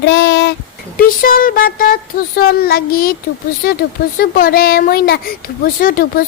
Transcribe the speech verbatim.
রে পিছল বাটত থুচল লাগি থুপুচু থুপুচু পৰে মইনা থুপুচু থুপুচু